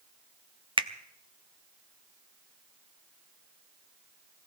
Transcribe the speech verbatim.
(no speech)